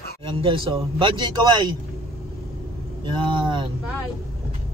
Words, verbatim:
Ayan guys, oh. Banji Kawai. Yan. Bye.